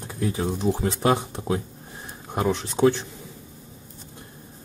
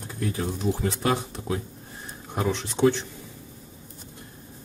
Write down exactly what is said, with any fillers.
Как видите, в двух местах такой хороший скотч.